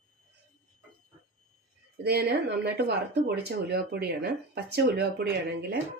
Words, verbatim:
ഇത് ഞാൻ നന്നായിട്ട് വറുത്ത് പൊടിച്ച ഉലുവപ്പൊടിയാണ്. പച്ച ഉലുവപ്പൊടിയാണെങ്കിൽ